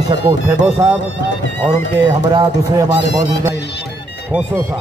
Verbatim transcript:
शकूर थेबो साहब और उनके हमरा दूसरे हमारे मौजूद खोसो साहब।